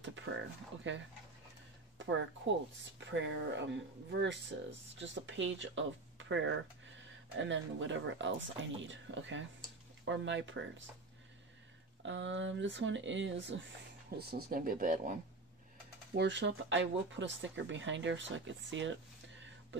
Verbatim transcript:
the prayer, okay? Prayer quotes, prayer um, verses, just a page of prayer, and then whatever else I need, okay? Or my prayers. Um, this one is, this is going to be a bad one. Worship. I will put a sticker behind her so I could see it. But